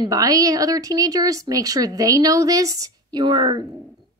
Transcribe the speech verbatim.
by other teenagers. Make sure they know this. You're